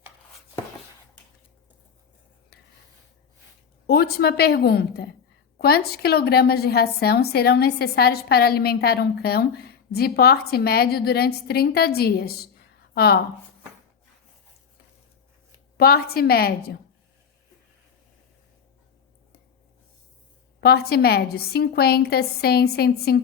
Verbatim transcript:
Última pergunta. Quantos quilogramas de ração serão necessários para alimentar um cão de porte médio durante trinta dias? Ó, porte médio. Porte médio, cinquenta, cem, cento e cinquenta.